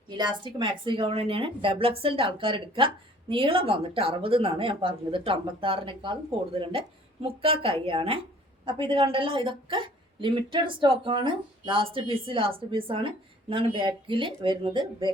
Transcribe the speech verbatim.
Elastic maxi gown തന്നെയാണ്. Double എക്സലിൻ്റെ ആൾക്കാർ എടുക്കുക. നീളം വന്നിട്ട് അറുപത് എന്നാണ് ഞാൻ പറഞ്ഞത് കേട്ടോ. അമ്പത്താറിനേക്കാളും കൂടുതലുണ്ട്. മുക്കാ കൈയാണ്. അപ്പോൾ ഇത് കണ്ടല്ലോ, ഇതൊക്കെ ലിമിറ്റഡ് സ്റ്റോക്കാണ്. ലാസ്റ്റ് പീസ് ലാസ്റ്റ് പീസാണ് എന്നാണ് ബാക്കിൽ വരുന്നത്.